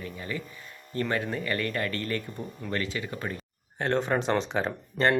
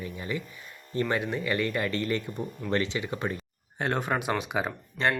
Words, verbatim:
കഴിഞ്ഞാൽ ഈ മരുന്ന് ഇലയുടെ അടിയിലേക്ക് വലിച്ചെടുക്കപ്പെടും. ഹലോ ഫ്രണ്ട്സ്, നമസ്കാരം. ഞാൻ